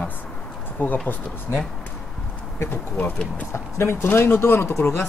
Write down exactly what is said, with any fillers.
ここがポストですね。でここを開けます。ちなみに隣のドアのところが